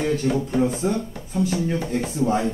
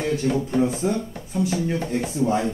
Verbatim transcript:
제곱 플러스 삼십육 엑스 와이